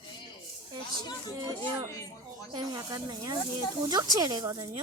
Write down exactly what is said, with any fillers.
예, 예, 예, 약간 뭐냐, 이게 도적체래거든요.